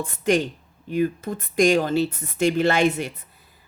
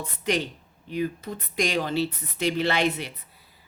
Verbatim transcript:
stay. You put stay on it to stabilize it.